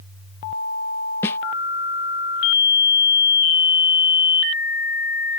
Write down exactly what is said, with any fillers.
(no speech)